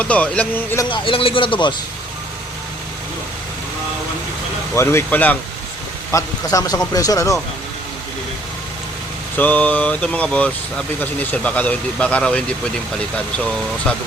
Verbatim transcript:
Ito, ilang ilang ilang linggo na to, boss? Mga one week pa lang. One week pa lang. Pat kasama sa compressor, ano? So, ito mga boss, sabi kasi ni sir, baka, daw, baka raw hindi pwedeng palitan. So, sabi